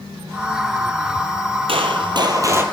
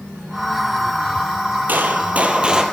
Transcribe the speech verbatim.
(no speech)